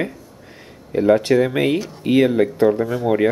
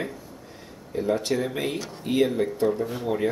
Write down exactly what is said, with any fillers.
el H D M I y el lector de memoria